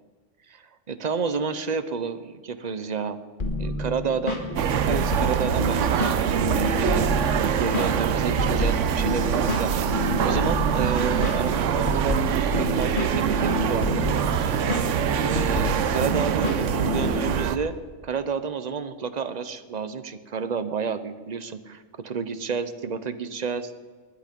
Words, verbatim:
E, tamam o zaman şey yapalım, yaparız ya. E, Karadağ'dan, evet Karadağ'dan başlamışlar. Yani geri döndüğümüzde güzel bir şeyler buluruz da. O zaman e, Ankara'dan bir takip ettiğimiz vardı. E, Karadağ'dan döndüğümüzde, Karadağ'dan o zaman mutlaka araç lazım çünkü Karadağ bayağı büyük biliyorsun. Kotor'a gideceğiz, Tibat'a gideceğiz.